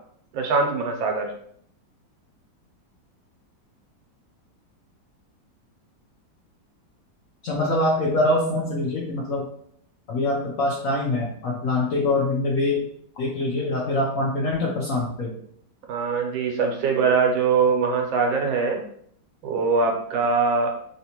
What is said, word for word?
प्रशांत महासागर। अच्छा, मतलब आप एक बार और फोन से लीजिए कि मतलब अभी आपके पास टाइम है, अटलांटिक और मिड वे देख लीजिए, या फिर आप कॉन्टिनेंट है प्रशांत पे। हाँ जी, सबसे बड़ा जो महासागर है वो आपका